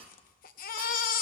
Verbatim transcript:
(no speech)